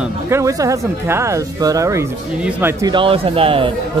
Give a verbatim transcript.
Um, I kinda wish I had some cash, but I already used my two dollars on that